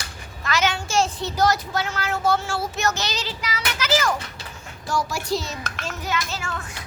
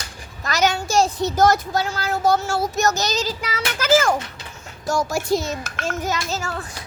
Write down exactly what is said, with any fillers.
કારણ કે સીધો જ પરમાણુ બોમ્બનો ઉપયોગ એવી રીતના અમે કર્યો તો પછી એમ એનો